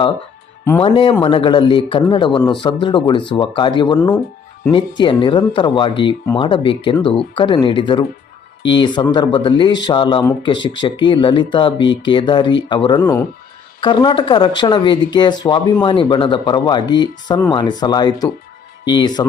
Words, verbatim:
ಮನೆ ಮನಗಳಲ್ಲಿ ಕನ್ನಡವನ್ನು ಸದೃಢಗೊಳಿಸುವ ಕಾರ್ಯವನ್ನು ನಿತ್ಯ ನಿರಂತರವಾಗಿ ಮಾಡಬೇಕೆಂದು ಕರೆ ನೀಡಿದರು. ಈ ಸಂದರ್ಭದಲ್ಲಿ ಶಾಲಾ ಮುಖ್ಯ ಶಿಕ್ಷಕಿ ಲಲಿತಾ ಬಿ ಕೇದಾರಿ ಅವರನ್ನು ಕರ್ನಾಟಕ ರಕ್ಷಣಾ ವೇದಿಕೆ ಸ್ವಾಭಿಮಾನಿ ಬಣದ ಪರವಾಗಿ ಸನ್ಮಾನಿಸಲಾಯಿತು. ಈ